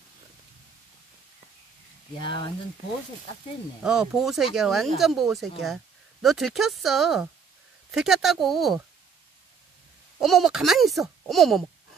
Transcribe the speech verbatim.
야, 완전 보호색 딱 됐네. 어, 보호색이야. 완전 보호색이야. 어. 너 들켰어. 들켰다고. 어머머, 가만히 있어. 어머머머.